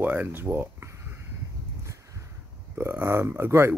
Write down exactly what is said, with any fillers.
what ends what. But um, a great